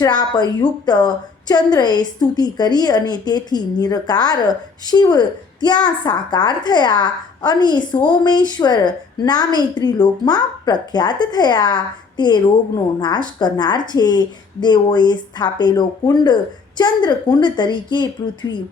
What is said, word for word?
શ્રાપયુક્ત ચંદ્રએ સ્તુતિ કરી અને તેથી નિરકાર શિવ ત્યાં સાકાર થયા અને સોમેશ્વર નામે ત્રિલોકમાં પ્રખ્યાત થયા. તે રોગનો નાશ કરનાર છે. દેવોએ સ્થાપેલો કુંડ ચંદ્રકુંડ તરીકે પૃથ્વી